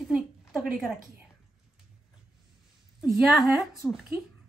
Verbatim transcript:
कितनी तगड़ी कर रखी है। यह है सूट की